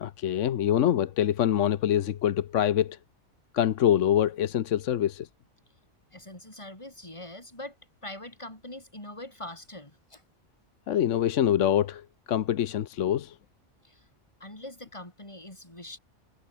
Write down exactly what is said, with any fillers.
Okay, you know what telephone monopoly is equal to private control over essential services. Essential service, yes, but private companies innovate faster Well, innovation without competition slows. unless the company is wish.